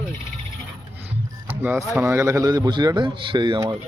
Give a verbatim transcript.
last থানা গেলে খেলে বসিরহাটে সেই আমার